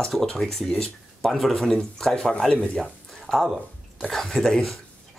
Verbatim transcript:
Hast du Orthorexie? Ich beantworte von den drei Fragen alle mit Ja. Aber da kommen wir dahin.